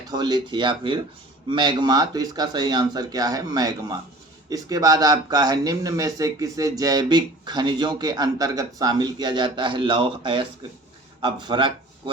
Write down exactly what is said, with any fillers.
कैथोलिथ या फिर मैग्मा। तो इसका सही आंसर क्या है? मैग्मा। इसके बाद आपका है निम्न में से किसे जैविक खनिजों के अंतर्गत शामिल किया जाता है? लौह, अयस्क, अपभ्रक,